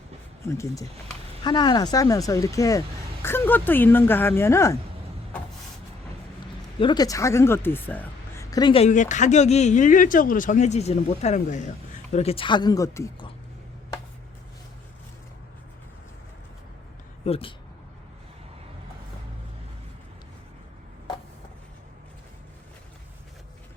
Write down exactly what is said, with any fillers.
이렇게 이제 하나하나 싸면서 이렇게 큰 것도 있는가 하면은 이렇게 작은 것도 있어요. 그러니까 이게 가격이 일률적으로 정해지지는 못하는 거예요. 이렇게 작은 것도 있고 이렇게